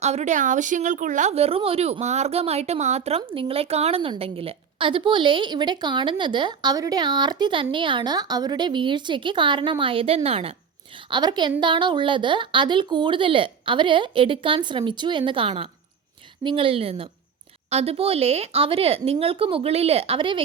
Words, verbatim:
അവരുടെ ആവശ്യങ്ങൾക്കുള്ള വെറും ഒരു മാർഗമായിട്ട് മാത്രം നിങ്ങളെ കാണുന്നുണ്ടെങ്കിൽ, അതുപോലെ ഇവിടെ കാണുന്നത് അവരുടെ ആർത്തി തന്നെയാണ് അവരുടെ വീഴ്ചയ്ക്ക് കാരണമായതെന്നാണ്. അവർക്ക് എന്താണോ ഉള്ളത് അതിൽ കൂടുതൽ അവർ എടുക്കാൻ ശ്രമിച്ചു എന്ന് കാണാം നിങ്ങളിൽ നിന്നും. അതുപോലെ അവർ നിങ്ങൾക്ക് മുകളിൽ അവരെ